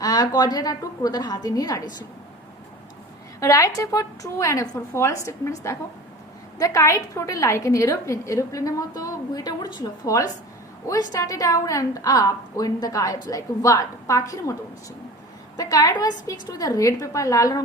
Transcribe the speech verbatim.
কোয়াড্রিলেটারটা পুরো তার হাতে নিয়ে দাঁড়িয়েছিল। Write A for true and A for false statements দেখো। The kite floated like N aeroplane, এরোপ্লেনের মতো ঘুড়িটা উড়ছিল। False, we started out and up when the kite like bird, পাখির মতো উড়ছিল। The kite was fixed with the red paper, লাল রঙ